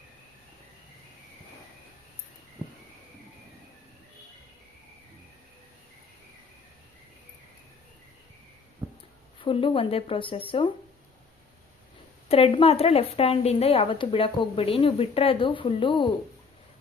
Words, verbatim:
Full ಒಂದೇ process. Thread ಮಾತ್ರ left ಹ್ಯಾಂಡಿಂದ ಯಾವತ್ತೂ ಬಿಡಕ್ಕೆ ಹೋಗ್ಬೇಡಿ. ನೀವು ಬಿಟ್ಟರೆ ಅದು ಫುಲ್ಲು